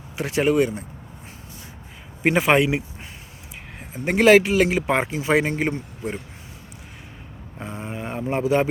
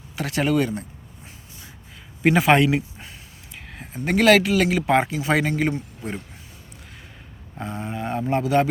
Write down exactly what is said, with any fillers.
ഇത്ര ചിലവ് വരുന്നത്. പിന്നെ ഫൈന് എന്തെങ്കിലും ആയിട്ടില്ലെങ്കിൽ പാർക്കിംഗ് ഫൈനെങ്കിലും വരും. നമ്മൾ അബുദാബി